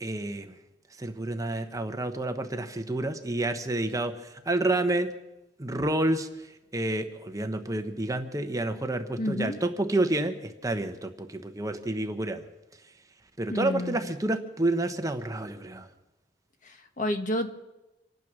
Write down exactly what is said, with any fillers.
eh, se le pudieron haber ahorrado toda la parte de las frituras y haberse dedicado al ramen, rolls, eh, olvidando el pollo picante, y a lo mejor haber puesto, uh-huh. ya, el tteokbokki lo tiene, está bien el tteokbokki, porque igual es típico coreano. Pero toda uh-huh. la parte de las frituras pudieron haberse ahorrado, yo creo. Oye, yo